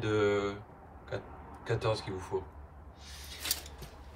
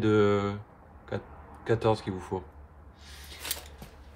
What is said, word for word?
de quatorze qu'il vous faut.